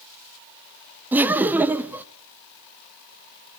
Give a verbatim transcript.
(no speech)